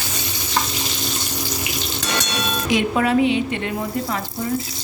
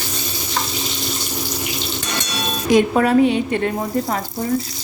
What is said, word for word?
এরপর আমি এই তেলের মধ্যে পাঁচ ফোড়ন